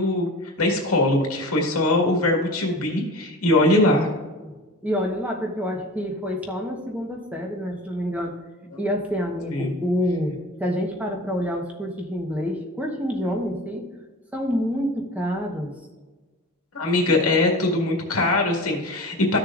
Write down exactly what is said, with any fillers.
na escola, porque foi só o verbo to be e olhe lá. E olhe lá, porque eu acho que foi só na segunda série, né, se não me engano. E assim, amigo, o, se a gente para para olhar os cursos de inglês, cursos de idioma em si, são muito caros. Amiga, é tudo muito caro, assim. E